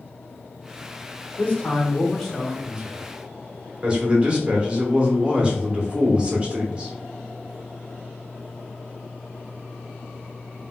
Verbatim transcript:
This time, Wolverstone answered. As for the dispatches, it wasn't wise for them to fool with such things.